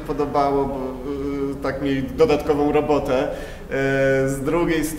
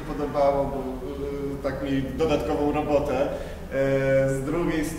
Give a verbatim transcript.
Podobało, bo tak mi dodatkową robotę. Z drugiej strony